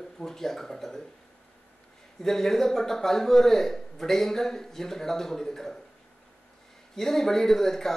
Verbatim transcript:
பூர்த்தியாக்கப்பட்டது. இதில் எழுதப்பட்ட பல்வேறு விடயங்கள் இன்று நடந்து கொண்டிருக்கிறது. இதனை வெளியிடுவதற்காக